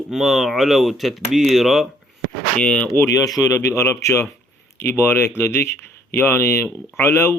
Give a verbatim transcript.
ma alev tetbira. Ee, oraya şöyle bir Arapça ibare ekledik. Yani alev